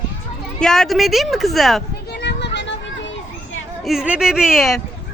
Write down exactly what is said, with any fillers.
Yardım edeyim mi kızım? Figen abla ben o videoyu izleyeceğim. İzle bebeğim.